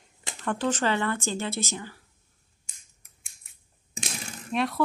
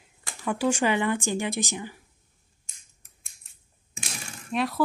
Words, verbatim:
好，多出来然后剪掉就行了。你看后。